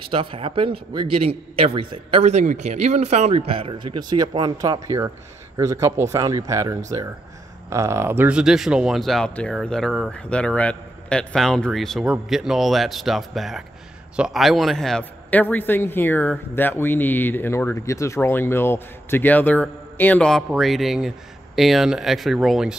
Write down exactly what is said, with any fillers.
stuff happens, we're getting everything, everything we can, even foundry patterns. You can see up on top here, there's a couple of foundry patterns there. Uh, there's additional ones out there that are that are at at foundry, so we're getting all that stuff back. So I want to have everything here that we need in order to get this rolling mill together and operating and actually rolling